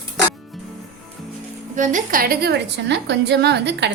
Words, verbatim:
இப்போ வந்து கடுகு வெடிச்சோம்னா கொஞ்சமாக வந்து கடலை